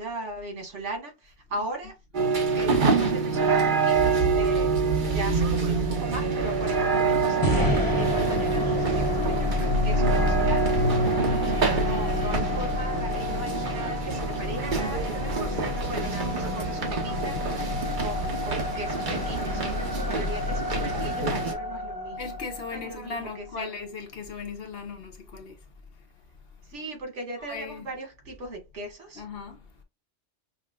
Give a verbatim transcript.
venezolana. Ahora eh, eh, ya se consigue un poco más, pero por ejemplo hay cosas que es venezolana. No hay forma, no hay nada que se te parezca, no hay cosa, no hay nada que se come su pepita con queso venezolano. El queso venezolano, ¿cuál es el queso venezolano? No sé cuál es. Sí, porque allá tenemos varios tipos de quesos. Ajá.